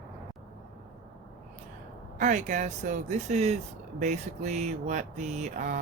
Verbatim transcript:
Alright guys, so this is basically what the uh,